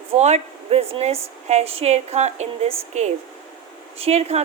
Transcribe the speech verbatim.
What business has Sher Khan in this cave? Sher Khan